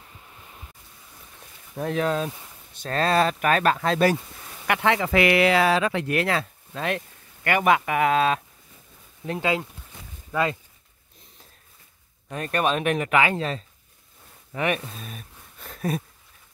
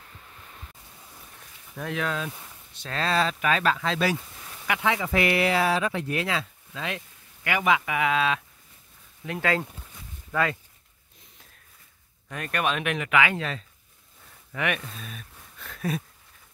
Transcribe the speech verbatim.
Bây giờ sẽ trái bạc hai bên, cắt hái cà phê rất là dễ nha. Đấy, kéo bạc à, lên trên đây. Đấy, kéo bạc lên trên là trái như vậy. Đấy.